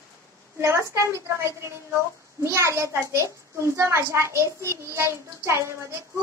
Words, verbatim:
नमस्कार मित्र मैत्रिणींनो, मी आर्या चाचे तुमचं माझ्या एसीव्ही या युट्यूब चॅनल मध्ये खूप